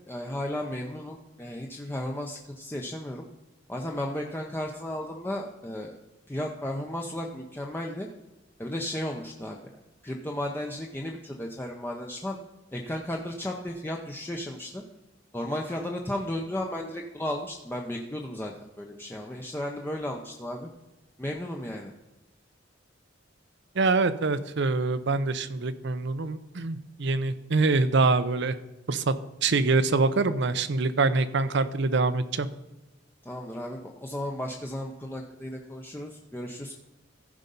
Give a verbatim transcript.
Yani hala memnunum. Yani hiçbir performans sıkıntısı yaşamıyorum. Zaten ben bu ekran kartını aldığımda e, fiyat performans olarak mükemmeldi. E bir de şey olmuştu abi. Kripto madencilik yeni bitiyordu, Ethereum madenciliği falan. Ekran kartları çat diye fiyat düşüşü yaşamıştı. Normal fiyatlarına tam döndüğü an ben direkt bunu almıştım. Ben bekliyordum zaten böyle bir şey almayı. İşte ben de böyle almıştım abi. Memnunum yani. Ya evet evet Ee, ben de şimdilik memnunum. Yeni ee, daha böyle fırsat bir şey gelirse bakarım da şimdilik aynı ekran kartıyla devam edeceğim. Tamamdır abi. O zaman başka zaman bu konu hakkında yine konuşuruz. Görüşürüz.